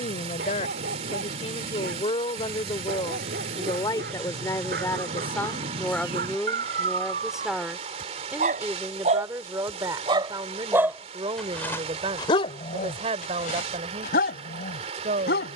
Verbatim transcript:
in the dark. So he came into a world under the world, into light that was neither that of the sun, nor of the moon, nor of the stars. In the evening the brothers rode back and found Midnight groaning under the bench, with his head bound up in a handkerchief. So